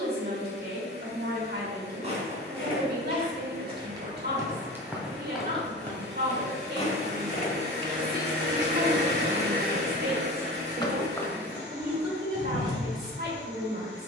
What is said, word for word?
is no debate of Mordecai ben Kinnah, there would be less interest in poor Thomas if he had not become the father of David. When he's looking about his spiteful remarks,